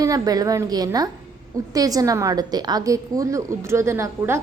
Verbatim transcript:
ಕೂದಲಿನ ಬೆಳವಣಿಗೆಯನ್ನು ಉತ್ತೇಜನ ಮಾಡುತ್ತೆ, ಹಾಗೆ ಕೂದಲು ಉದುರೋದನ್ನು ಕೂಡ